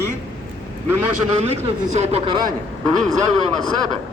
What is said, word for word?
Ми можемо уникнути цього покарання, бо він взяв його на себе.